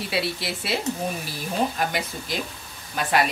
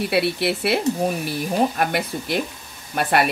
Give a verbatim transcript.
इसी तरीके से भून ली हूँ। अब मैं सूखे मसाले